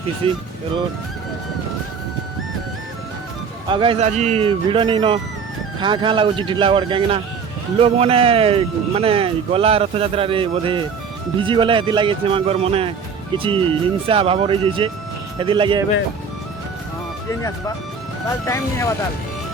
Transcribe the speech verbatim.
পিসি road आ guys आज video नहीं न खाँ खाँ लगुच टिलागढ़ कहीं लोक मैंने माने गला रथ यात्रा रे बोधे भिजी गले हेती लगे से माने किसी हिंसा भाव रही जाइए हेती लगे एबे हां केंगे आसबा ताल टाइम नहीं है ताल